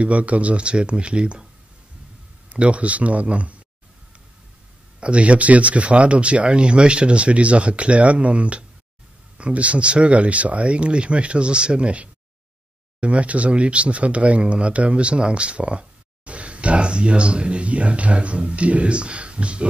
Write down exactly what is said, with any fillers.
Die Wacke sagt, sie hat mich lieb. Doch, ist in Ordnung. Also ich habe sie jetzt gefragt, ob sie eigentlich möchte, dass wir die Sache klären, und ein bisschen zögerlich, so eigentlich möchte sie es ja nicht. Sie möchte es am liebsten verdrängen und hat da ein bisschen Angst vor. Da sie ja so ein Energieanteil von dir ist, muss